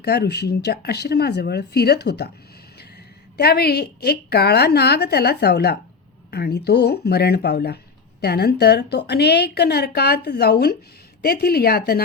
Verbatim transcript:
एका ऋषींच्या आश्रमाजवळ फिरत होता. त्यावेळी एक काळा नाग त्याला चावला आणि तो मरण पावला. त्यानंतर तो अनेक नरकात जाऊन तेथील यातना